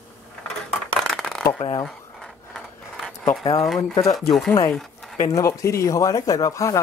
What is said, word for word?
ตกแล้วตกแล้วมันก็จะอยู่ข้างในเป็นระบบที่ดีเพราะว่าถ้าเกิดเราพลาดเรา